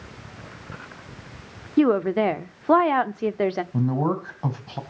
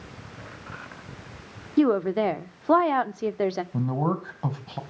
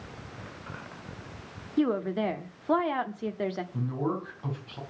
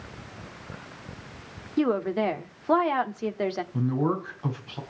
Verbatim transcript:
You over there. Fly out and see if there's a... In the work of...